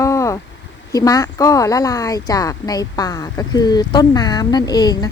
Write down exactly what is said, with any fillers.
ก็หิมะก็ละลายจากในป่าก็คือต้นน้ำนั่นเองนะคะ